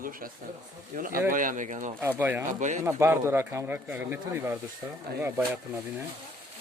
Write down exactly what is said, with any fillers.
Już هستن. اون عبایا میگن. عبایا. عبایا. اون باردارا کامرا میتونی بارداشته. عبایا تو نبینه.